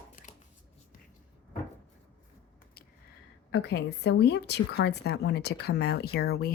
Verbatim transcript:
Okay, so we have two cards that wanted to come out here. We